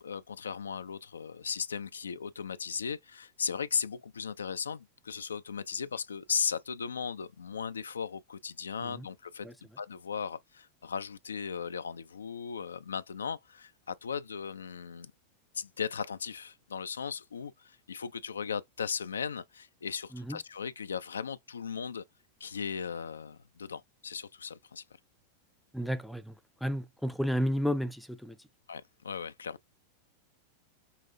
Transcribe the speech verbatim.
heu, contrairement à l'autre, heu, système qui est automatisé. C'est vrai que c'est beaucoup plus intéressant que ce soit automatisé parce que ça te demande moins d'efforts au quotidien, Mmh. donc le fait Ouais, de c'est vrai. pas devoir rajouter, heu, les rendez-vous, heu, maintenant, à toi de, mmh, t d'être attentif. Dans le sens où il faut que tu regardes ta semaine et surtout Mmh. t'assurer qu'il y a vraiment tout le monde qui est, heu, dedans. C'est surtout ça le principal. D'accord, ouais, donc quand même contrôler un minimum même si c'est automatique. Ouais, ouais, ouais, clairement.